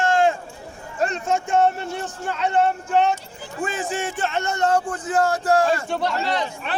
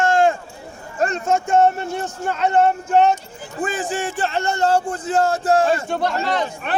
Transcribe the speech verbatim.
الفتى من يصنع الامجاد ويزيد على الابو زياده.